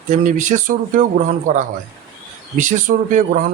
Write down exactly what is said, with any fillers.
তেমনি বিশেষ স্বরূপেও গ্রহণ করা হয়। বিশেষ স্বরূপে গ্রহণ